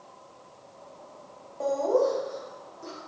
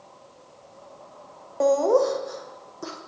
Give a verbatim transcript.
Oh?